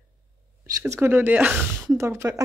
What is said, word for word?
Est-ce que tu connais?